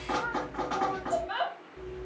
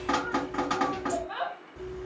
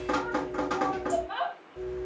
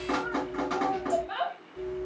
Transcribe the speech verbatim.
(no speech)